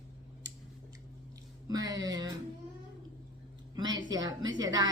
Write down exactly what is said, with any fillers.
ไม่ไม่เสียไม่เสียดาย